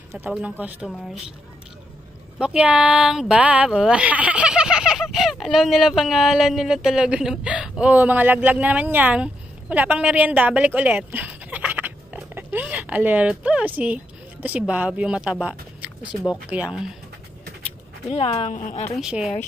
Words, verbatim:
Tatawag ng customers. Bokyang Bab. Oh. Alam nila pangalan nila talaga naman. Oh, mga laglag na naman yan. Wala pang merienda, balik ulit. Alerto si ito si Bab, yung mataba. Ito si Bokyang. Yun lang ang aking share.